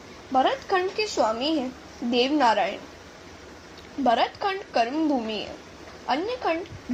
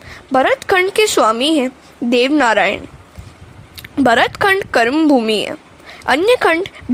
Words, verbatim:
भरतखंड के स्वामी है देव नारायण। भरतखंड कर्म भूमि है, अन्य खंड